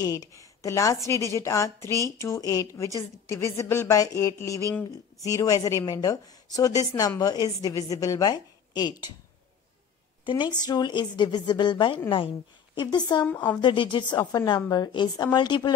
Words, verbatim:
eight. The last three digits are three, two, eight, which is divisible by eight, leaving zero as a remainder. So this number is divisible by eight. The next rule is divisible by nine. If the sum of the digits of a number is a multiple